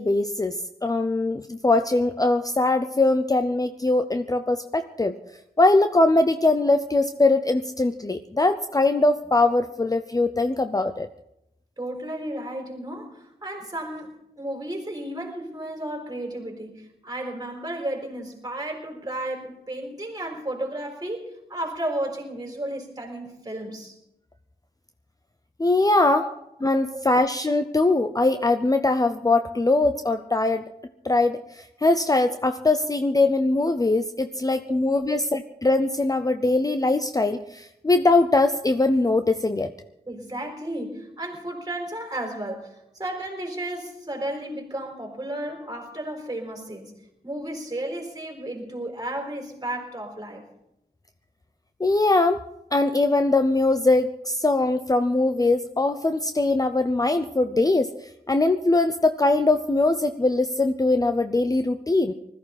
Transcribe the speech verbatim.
basis. Um, watching a sad film can make you introspective, while a comedy can lift your spirit instantly. That's kind of powerful if you think about it. Totally right, you know. And some movies even influence our creativity. I remember getting inspired to try painting and photography after watching visually stunning films. Yeah, and fashion too. I admit I have bought clothes or tired, tried hairstyles after seeing them in movies. It's like movies set trends in our daily lifestyle without us even noticing it. Exactly, and food trends are as well. Certain dishes suddenly become popular after a famous scene. Movies really seep into every aspect of life. Yeah, and even the music, song from movies often stay in our mind for days and influence the kind of music we listen to in our daily routine.